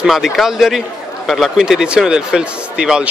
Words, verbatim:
Ma di Cagliari per la quinta edizione del Festival